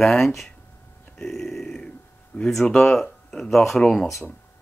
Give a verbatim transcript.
rəng e, vücuda daxil olmasın.